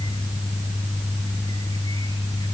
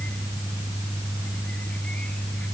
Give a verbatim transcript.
(no speech)